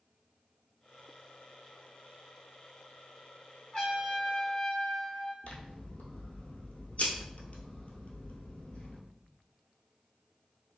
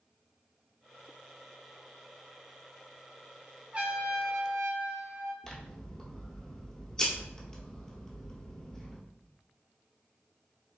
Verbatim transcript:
(no speech)